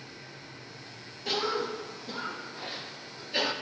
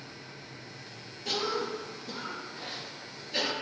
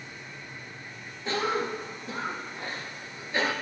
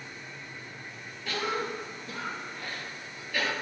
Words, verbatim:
(no speech)